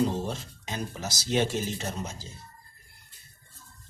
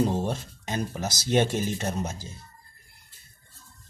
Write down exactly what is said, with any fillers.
Over N plus ये अकेली term बच जाएगी।